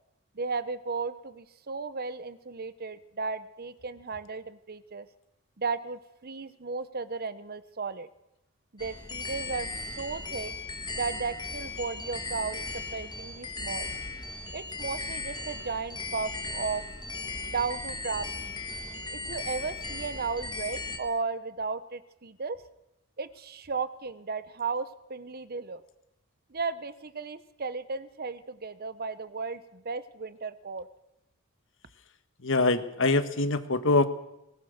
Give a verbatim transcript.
They have evolved to be so well insulated that they can handle temperatures that would freeze most other animals solid. Their feathers are so thick that the actual body of the owl is surprisingly small. It's mostly just a giant puff of down to crab meat. If you ever see an owl with or without its feathers, it's shocking that how spindly they look. They are basically skeletons held together by the world's best winter coat. Yeah, I, I have seen a photo of